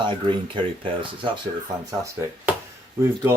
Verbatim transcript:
green curry paste. It's absolutely fantastic. We've got